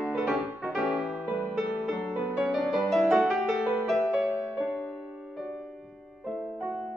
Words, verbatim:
(no speech)